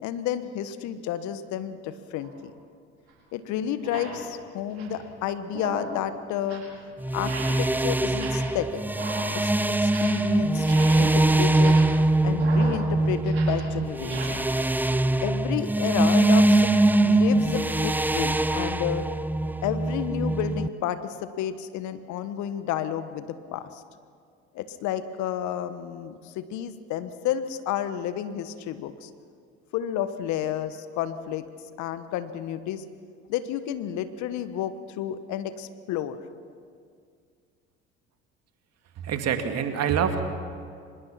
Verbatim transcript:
and then history judges them differently. It really drives home the idea that uh, architecture is aesthetic, it's experienced, repeated, and reinterpreted by generations. Every era loves it, lives a footprint, and uh, every new building participates in an ongoing dialogue with the past. It's like um, cities themselves are living history books, full of layers, conflicts, and continuities that you can literally walk through and explore. Exactly, and I love